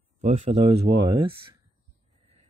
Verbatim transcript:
both of those wires